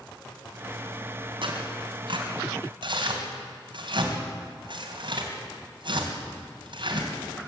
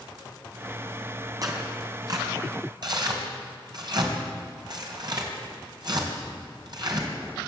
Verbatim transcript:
(no speech)